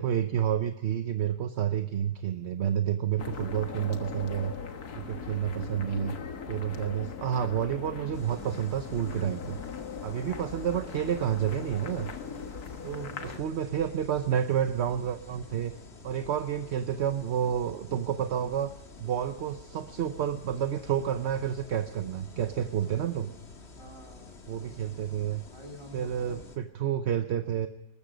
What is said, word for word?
वो एक ही हॉबी थी कि मेरे को सारे गेम खेलने। मैंने देखो, मेरे को फुटबॉल खेलना पसंद है, क्रिकेट खेलना पसंद है, टेबल टेनिस, हाँ वॉलीबॉल मुझे बहुत पसंद था स्कूल के टाइम पे। अभी भी पसंद है बट खेले कहाँ, जगह नहीं है ना। तो स्कूल में थे अपने पास नेट वेट ग्राउंड ग्राउंड थे। और एक और गेम खेलते थे हम, वो तुमको पता होगा, बॉल को सबसे ऊपर मतलब कि थ्रो करना है, फिर उसे कैच करना है, कैच कैच बोलते हैं ना हम लोग, हाँ वो भी खेलते थे। भाई हम फिर तो पिट्ठू खेलते थे।